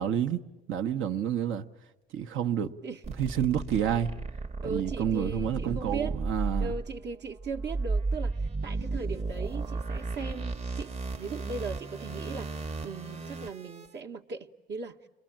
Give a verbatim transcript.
đạo lý đạo lý luận, có nghĩa là chị không được hy sinh bất kỳ ai, tại Ừ, vì chị con người không thì phải là chị công không biết. cụ. À, Ừ, chị thì chị chưa biết được, tức là tại cái thời điểm đấy chị sẽ xem chị, ví dụ bây giờ chị có thể nghĩ là ừ, chắc là mình sẽ mặc kệ, ý là